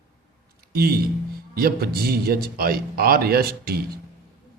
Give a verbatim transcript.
E F G H I R S T